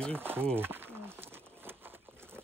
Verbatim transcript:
These are cool.